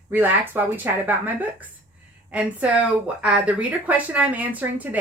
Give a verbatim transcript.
relax while we chat about my books. And so uh, the reader question I'm answering today